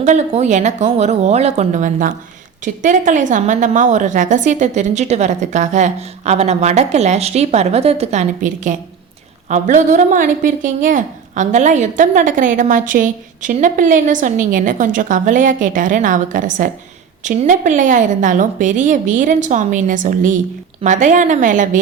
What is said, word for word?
உங்களுக்கும் எனக்கும் ஒரு ஓலை கொண்டு வந்தான். சித்திரக்கலை சம்பந்தமாக ஒரு ரகசியத்தை தெரிஞ்சுட்டு வரதுக்காக அவனை வடக்கில் ஸ்ரீ பர்வதத்துக்கு அனுப்பியிருக்கேன். அவ்வளோ தூரமாக அனுப்பியிருக்கீங்க? அங்கெல்லாம் யுத்தம் நடக்கிற இடமாச்சே, சின்ன பிள்ளைன்னு சொன்னீங்கன்னு கொஞ்சம் கவலையாக கேட்டார் நாவுக்கரசர். சின்ன பிள்ளையாக இருந்தாலும் பெரிய வீரன் சுவாமின்னு சொல்லி மத யானை மேலே